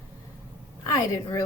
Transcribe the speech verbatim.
I didn't really